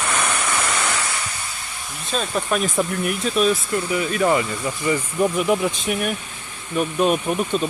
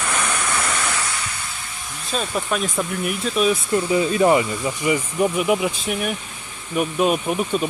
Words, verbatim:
Widzicie, jak tak fajnie stabilnie idzie, to jest kurde idealnie. Znaczy, że jest dobrze, dobre ciśnienie do, do produktu, do